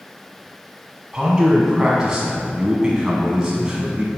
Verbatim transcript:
Ponder and practice them, and you will become what is infinitely